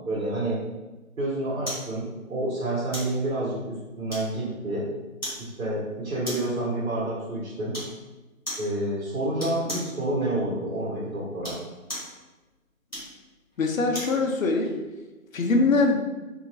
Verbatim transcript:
Böyle hani gözünü açtın, o sersemliğin birazcık üstünden gitti. İşte içebiliyorsan bir bardak su içtin. Ee, soracağın ilk soru ne olurdu oradaki doktora? Mesela şöyle söyleyeyim. Filmler